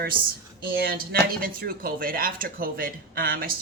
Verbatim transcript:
and not even through COVID, after COVID. Um, I